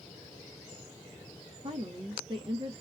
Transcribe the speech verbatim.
Finally, they entered